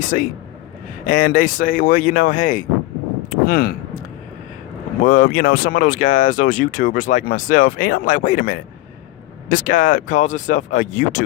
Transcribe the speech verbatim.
see. And they say, well, you know, hey, hmm, well, you know, some of those guys, those YouTubers like myself, and I'm like, wait a minute, this guy calls himself a YouTuber.